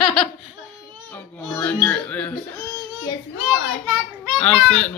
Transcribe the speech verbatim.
I'm gonna regret this. Yes, go on. I was sitting